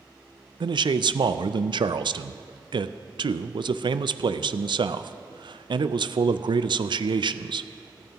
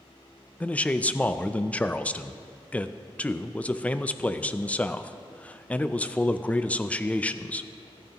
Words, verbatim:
and a shade smaller than Charleston. It, too, was a famous place in the South, and it was full of great associations.